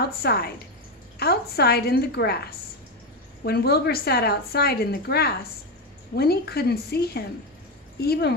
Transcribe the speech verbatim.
Outside. Outside in the grass. When Wilbur sat outside in the grass, Winnie couldn't see him, even